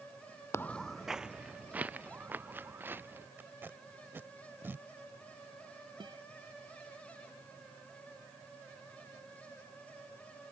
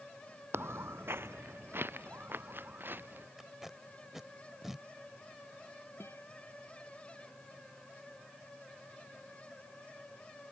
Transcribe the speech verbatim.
(no speech)